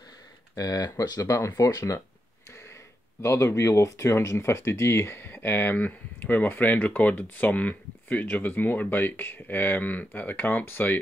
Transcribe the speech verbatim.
uh, which is a bit unfortunate. The other reel of two hundred fifty D, um, where my friend recorded some footage of his motorbike um, at the campsite,